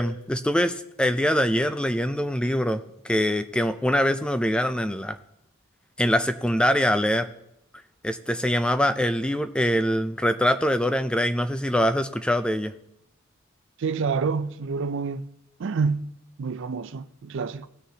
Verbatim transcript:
Estuve el día de ayer leyendo un libro que, que una vez me obligaron en la, en la secundaria a leer. Este se llamaba el libro, El retrato de Dorian Gray. No sé si lo has escuchado de ella. Sí, claro, es un libro muy, muy famoso, un clásico.